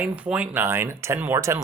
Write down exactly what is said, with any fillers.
nine point nine, ten more, ten